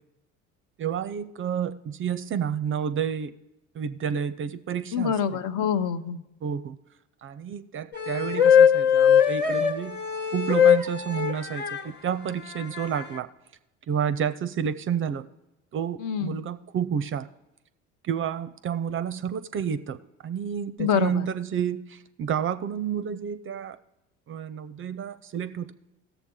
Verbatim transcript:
तेव्हा एक अ, जी असते ना नवोदय विद्यालय त्याची परीक्षा असते. बरोबर. हो, हो, हो. हो, हो. आणि त्यात त्यावेळी कसं असायचं आमच्या इकडे म्हणजे खूप लोकांचं असं म्हणणं असायचं, की त्या परीक्षेत जो लागला किंवा ज्याचं सिलेक्शन झालं, तो हं. मुलगा खूप हुशार किंवा त्या मुलाला सर्वच काही येतं आणि बरोबर. त्याच्यानंतर जे गावाकडून मुलं जे त्या अ, नवोदयला सिलेक्ट होतात